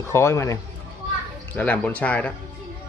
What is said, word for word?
khói mà nè, đã làm bonsai đó.